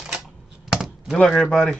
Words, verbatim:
Good luck, everybody.